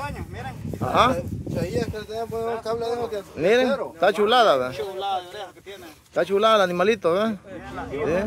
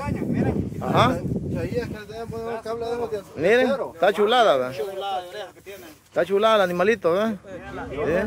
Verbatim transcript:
Miren. Ajá. Miren, está chulada, ¿verdad? Está chulada el animalito, ¿verdad?